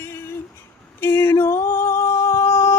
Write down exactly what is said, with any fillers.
in all